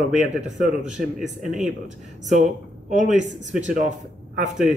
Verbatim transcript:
where that the third order shim is enabled. So always switch it off after